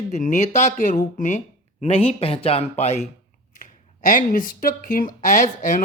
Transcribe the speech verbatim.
नेता के रूप में नहीं पहचान पाए and mistake him as an